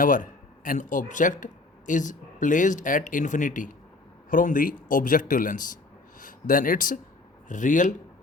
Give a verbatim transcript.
whenever an object is placed at infinity from the objective lens, then its real